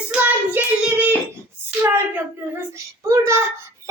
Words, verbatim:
slime jelly bir slime yapıyoruz. Burada